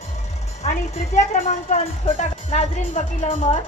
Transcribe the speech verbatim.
आणि तृतीय क्रमांक छोटा नाजरीन वकील अहमद।